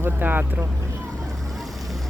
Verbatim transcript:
teatro.